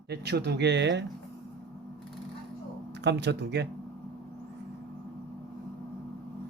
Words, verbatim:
대추 두 개에 감초 두 개.